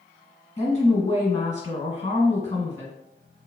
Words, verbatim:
Send him away, master, or harm will come of it.